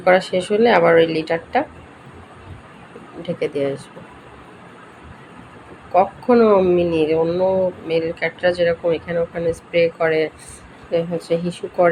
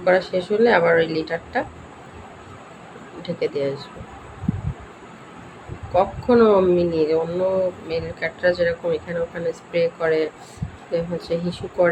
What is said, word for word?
করা শেষ হলে আবার ওই লিটারটা ঢেকে দিয়ে আসবো। কখনো মিনি অন্য মেল ক্যাটরা যেরকম এখানে ওখানে স্প্রে করে, হচ্ছে হিসু করে,